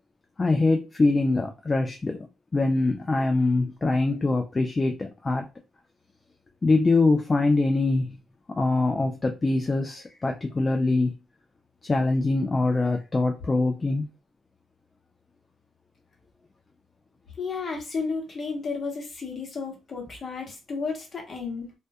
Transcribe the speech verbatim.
I hate feeling uh, rushed when I am trying to appreciate art. Did you find any uh, of the pieces particularly challenging or uh, thought provoking? Yeah, absolutely. There was a series of portraits towards the end